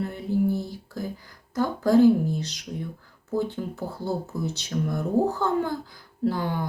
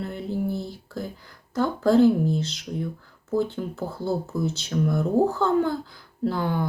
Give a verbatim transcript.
лінійки та перемішую. Потім похлопуючими рухами на